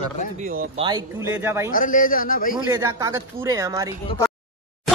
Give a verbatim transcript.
कुछ भी हो, बाइक क्यों ले जा भाई? अरे ले जा ना भाई, क्यों ले जा? कागज पूरे हैं हमारी के।